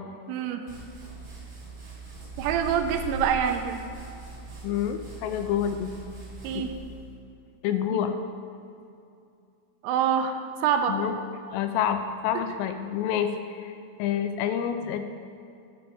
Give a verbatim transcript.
امم دي حاجه جوه الجسم بقى يعني كده. امم حاجه جوه الجسم. ايه؟ الجوع. اه صعبه. اه صعب صعب شويه. ماشي. آه، اساليني سؤال.